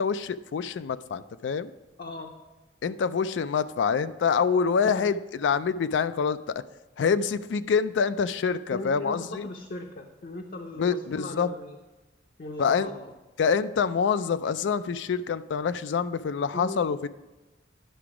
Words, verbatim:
وش في وش المدفع، انت فاهم؟ اه انت في وش المدفع، انت اول واحد، العميل بيتعامل خلاص، هيمسك فيك انت انت الشركه، فاهم انت صاحب قصدي؟ الشركة، انت ب- المسؤول عن بالظبط. فانت الموظفين. كأنت موظف اساسا في الشركه، انت مالكش ذنب في اللي حصل مم. وفي